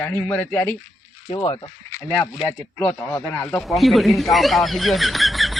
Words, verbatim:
આની ઉંમર હતી આરી કેવો હતો એટલે આ બુડા કેટલો ધોળો હતો ને હાલ તો કોમ કરીને કાવ કાવ થઈ ગયો છે